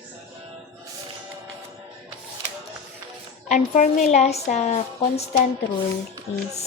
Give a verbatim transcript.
Ang formula sa constant rule is